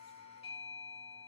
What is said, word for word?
(no speech)